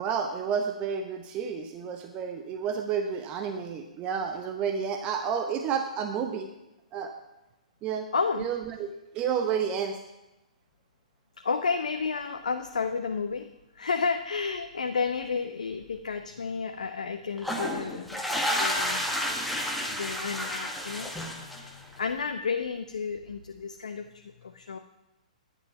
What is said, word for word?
Well, it was a very good series. It was a very it was a very good anime. Yeah, it's already en- uh, oh it had a movie. Uh, yeah, it Oh, already it already ends. okay, maybe I'll, I'll start with the movie. And then if it, if it catch me, I, I can start with the, the anime. You know? I'm not really into into this kind of, sh- of show.